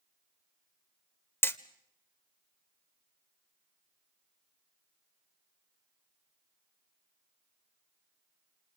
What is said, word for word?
(no speech)